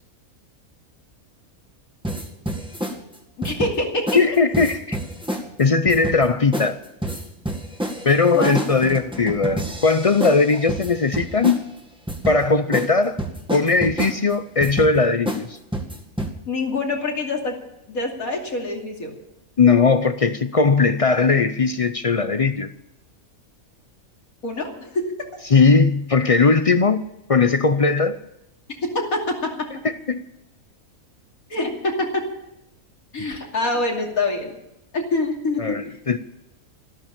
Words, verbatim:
Ese tiene trampita, pero está divertido. ¿Cuántos ladrillos se necesitan para completar un edificio hecho de ladrillos? Ninguno porque ya está, ya está hecho el edificio. No, porque hay que completar el edificio hecho de ladrillo. ¿Uno? Sí, porque el último, con ese completa. Ah, bueno, está bien. A ver, te-